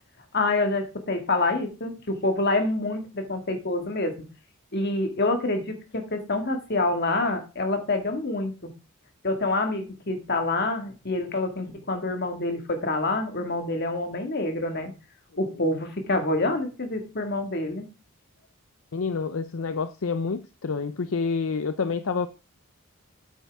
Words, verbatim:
Ah, eu já escutei falar isso, que o povo lá é muito preconceituoso mesmo. E eu acredito que a questão racial lá, ela pega muito. Eu tenho um amigo que está lá e ele falou assim que quando o irmão dele foi para lá, o irmão dele é um homem negro, né? O povo ficava olhando esquisito pro irmão dele. Menino, esses negócios assim, é muito estranho, porque eu também tava